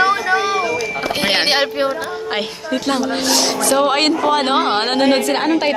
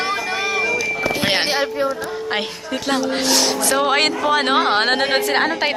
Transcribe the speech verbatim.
Ang ingay ni Alfiona. Ay, wait lang. So, ayun po ano, nanonood sila. Anong title?